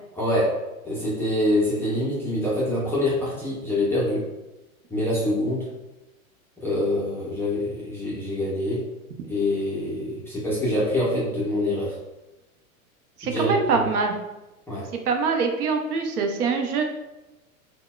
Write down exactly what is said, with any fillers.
Ouais, c'était c'était limite, limite. En fait, la première partie, j'avais perdu, mais la seconde, euh, j'avais, j'ai j'ai gagné. Et c'est parce que j'ai appris en fait de mon erreur. C'est quand même pas Direct. mal. Ouais. C'est pas mal. Et puis en plus, c'est un jeu.